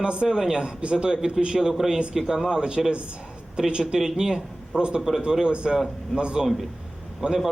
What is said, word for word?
Населення, після того, як відключили українські канали, через три-чотири дні просто перетворилися на зомбі. Вони